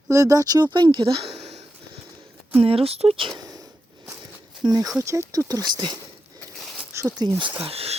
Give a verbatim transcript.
ледачі опеньки, да? Не ростуть. Не хочуть тут рости. Що ти їм скажеш?